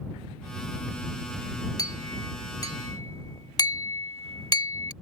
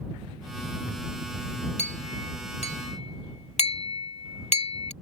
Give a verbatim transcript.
(no speech)